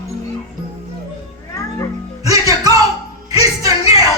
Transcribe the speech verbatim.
Let you go, kiss the nail